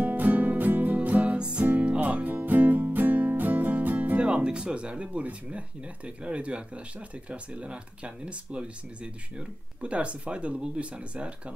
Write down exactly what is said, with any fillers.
Devamdaki sözlerde bu ritimle yine tekrar ediyor arkadaşlar. Tekrar sayılarını artık kendiniz bulabilirsiniz diye düşünüyorum. Bu dersi faydalı bulduysanız eğer